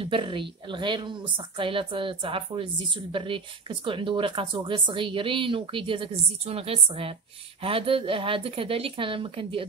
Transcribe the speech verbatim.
البري الغير مسقله، تعرفوا الزيتون البري كتكون عنده وريقاته غير صغيرين وكيدير داك الزيتون غير صغير. هذا هذا كذلك انا ما كندير